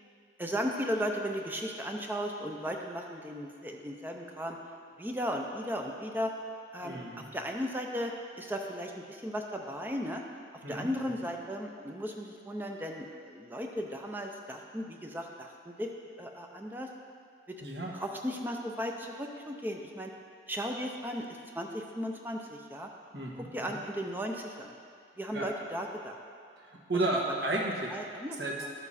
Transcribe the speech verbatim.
Es sagen viele Leute, wenn du Geschichte anschaust und Leute machen den denselben Kram wieder und wieder und wieder. Ähm, auf Mhm. der einen Seite ist da vielleicht 'n bisschen was dabei, ne? Auf der Mhm, anderen mhm. Seite muss man sich wundern, denn Leute damals dachten, wie gesagt, dachten di äh, äh, anders. Bitte, du Ja. brauchst nicht mal so weit zurückzugehen. Ich meine, schau dir's an, ist zwanzig fünfundzwanzig, ja? Guck Mhm, dir an, in mhm. den Neunzigern. Wie haben Leute Ja. da gedacht? Also, das war Oder doch zum eigentlich Teil anders seit als